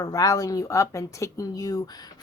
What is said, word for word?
rallying you up and taking you